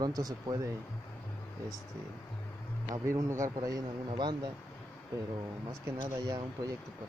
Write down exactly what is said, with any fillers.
Pronto se puede este, abrir un lugar por ahí en alguna banda, pero más que nada ya un proyecto